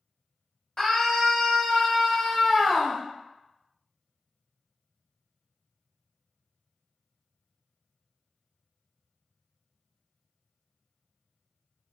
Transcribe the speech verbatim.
(no speech)